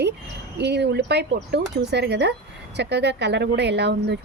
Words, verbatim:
ఈ ఉల్లిపాయ పొట్టు చూసారు కదా, చక్కగా కలర్ కూడా ఎలా ఉందో